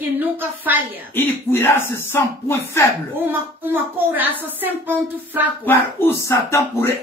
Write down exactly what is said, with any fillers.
que nunca falha. Ele cuidasse sem ponto feble. Uma, uma couraça sem ponto fraco. Para o Satã por